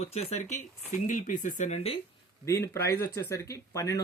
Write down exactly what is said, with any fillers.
వచ్చేసరికి single pieces అండి. దీని ప్రైస్ వచ్చేసరికి పన్నెండు